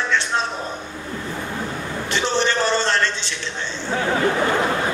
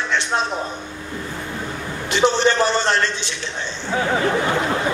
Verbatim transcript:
Yes na mo. Dito mo rin parang naliti siya.